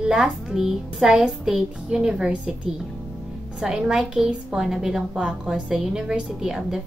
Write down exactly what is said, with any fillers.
Lastly, Visayas State University. So, in my case po, nabilong po ako sa University of the